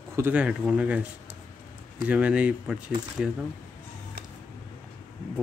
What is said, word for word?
खुद का हेडफोन है गाइस, इसे मैंने परचेज किया था।